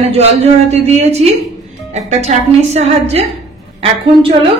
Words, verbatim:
জল ঝরাতে দিয়েছি একটা ছাঁকনির সাহায্যে। এখন চলো